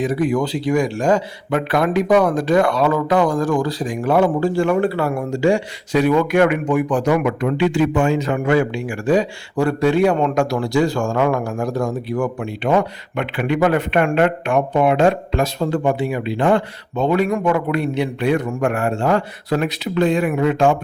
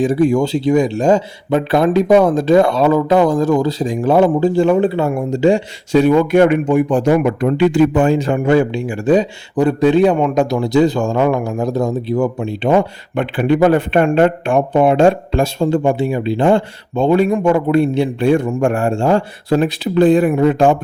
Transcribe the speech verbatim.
இருக்கு யோசிக்கவே இல்லை. பட் கண்டிப்பாக வந்துட்டு ஆல் அவுட்டாக வந்துட்டு ஒரு சரி எங்களால் முடிஞ்ச லெவலுக்கு நாங்கள் வந்துட்டு சரி ஓகே அப்படின்னு போய் பார்த்தோம். But twenty three point seven five அப்படிங்கிறது ஒரு பெரிய அமௌண்ட்டாக தோணுச்சு. ஸோ அதனால் நாங்கள் அந்த இடத்துல வந்து கிவ் அப் பண்ணிட்டோம். பட் கண்டிப்பாக left hander top order plus வந்து பார்த்தீங்க அப்படின்னா பவுலிங்கும் போடக்கூடிய இந்தியன் பிளேயர் ரொம்ப ரேர் தான். ஸோ நெக்ஸ்ட் பிளேயர் எங்களுடைய டாப்